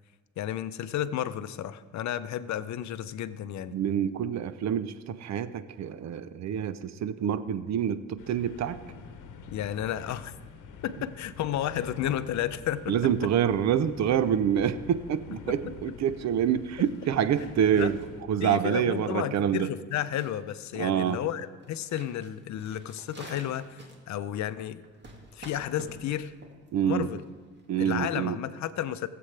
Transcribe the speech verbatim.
يعني من سلسلة مارفل الصراحة أنا بحب افنجرز جدا يعني. من كل الافلام اللي شفتها في حياتك، آه، هي سلسله مارفل دي من التوب عشرة بتاعك؟ يعني أنا هم واحد واثنين وثلاثة. لازم تغير لازم تغير من كده، لان في حاجات آه، لا، في في خزعبليه افلام بره طبعا الكلام كتير ده. شفتها حلوه، بس يعني اللي اه. هو تحس ان ال- اللي قصته حلوه، او يعني في احداث كتير. امم. مارفل، العالم امم. عامه حتى المسلسلات